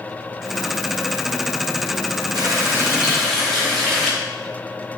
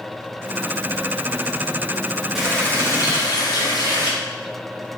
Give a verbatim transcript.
(no speech)